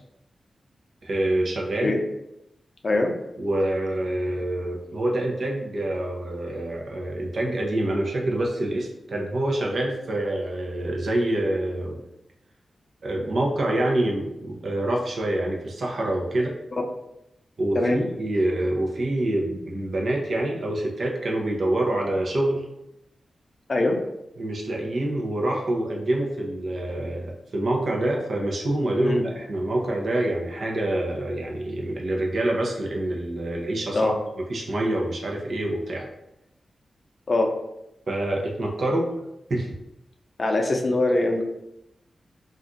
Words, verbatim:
آه، شغال. اوكي. ايوه. وهو ده انتاج آه، آه، انتاج قديم، انا مش فاكر بس الاسم. كان هو شغال في آه، زي آه، آه، موقع يعني آه، رف شويه يعني في الصحراء وكده. اه. وفي تمام. آه، وفي بنات يعني او ستات كانوا بيدوروا على شغل ايوه. مش لاقيين، وراحوا قدموا في ال- في الموقع ده، فمشوهم وقالوا لهم لا، امم. احنا الموقع ده يعني حاجه يعني للرجاله بس، لان ال- العيشه صعبه، اه. مفيش ميه ومش عارف ايه وبتاع. اه. فاتنكروا. على اساس ان هو ريان.